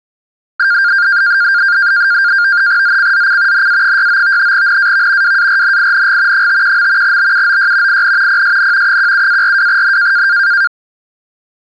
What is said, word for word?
(no speech)